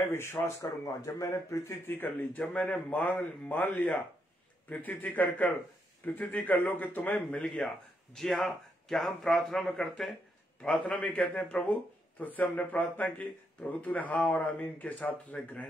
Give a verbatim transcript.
मैं विश्वास करूंगा। जब मैंने प्रतीति कर ली, जब मैंने मान मान लिया, प्रतीति कर कर प्रतीति कर लो कि तुम्हें मिल गया। जी हाँ, क्या हम प्रार्थना में करते हैं? प्रार्थना में कहते हैं प्रभु तुझसे हमने प्रार्थना की, प्रभु तूने हाँ और आमीन के साथ तुझे ग्रहण